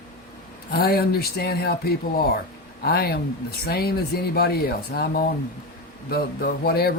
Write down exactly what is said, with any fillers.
I understand how people are. I am the same as anybody else. I'm on the, the whatever